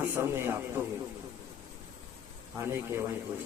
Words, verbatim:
સમય આપતો હોય આને કહેવાય દોસ્તી.